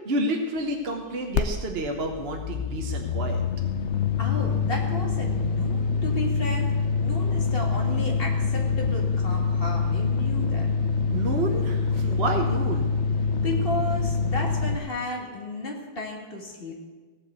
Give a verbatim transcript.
You literally complained yesterday about wanting peace and quiet. Oh, that was it. To be frank, noon is the only acceptable calm hour. You knew that. Noon? Why noon? Because that's when I had enough time to sleep.